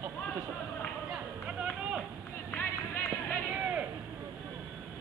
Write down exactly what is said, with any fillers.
어, 붙었어.